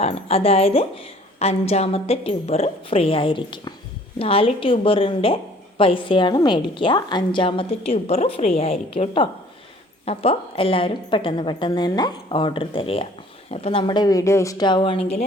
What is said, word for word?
ആണ്. അതായത് അഞ്ചാമത്തെ ട്യൂബർ ഫ്രീ ആയിരിക്കും. നാല് ട്യൂബറിൻ്റെ പൈസയാണ് മേടിക്കുക, അഞ്ചാമത്തെ ട്യൂബർ ഫ്രീ ആയിരിക്കും കേട്ടോ. അപ്പോൾ എല്ലാവരും പെട്ടെന്ന് പെട്ടെന്ന് തന്നെ ഓർഡർ തരിക. അപ്പോൾ നമ്മുടെ വീഡിയോ ഇഷ്ടമാവുകയാണെങ്കിൽ